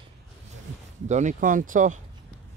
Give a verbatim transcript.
Donny Conto.